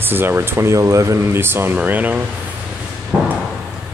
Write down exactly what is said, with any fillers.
This is our twenty eleven Nissan Murano.